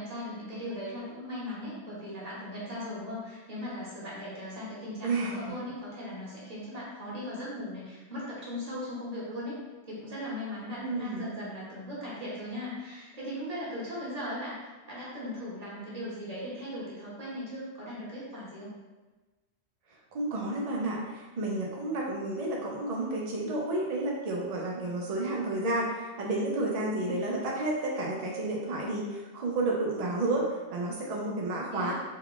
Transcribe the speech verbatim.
ra được những cái điều đấy là cũng may mắn ấy, bởi vì là bạn cũng nhận ra rồi, đúng không? Nếu mà giả sử bạn để kéo dài cái tình trạng này nữa luôn ấy, có thể là nó sẽ khiến cho bạn khó đi vào giấc ngủ này, mất tập trung sâu trong công việc luôn ấy. Thì cũng rất là may mắn bạn cũng đang Ừm. dần dần là từng bước cải thiện rồi nha. Thế thì không biết là từ trước đến giờ ấy bạn, bạn đã từng thử làm một cái điều gì đấy để thay đổi cái thói quen này chưa? Có đạt được kết quả gì không? Cũng có đấy bạn ạ. Mình là cũng đặt mình biết là cũng có một cái chế độ ấy, đấy là, kiểu, gọi là, kiểu, nó giới hạn thời gian, là đến cái thời gian gì đấy là phải tắt hết tất cả những cái trên điện thoại đi, không có được đụng vào nữa, và nó sẽ có một cái mã Thế khóa. á?